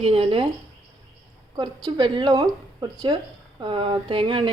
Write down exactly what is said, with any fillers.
കഴിഞ്ഞാൽ കുറച്ച് വെള്ളവും കുറച്ച് തേങ്ങ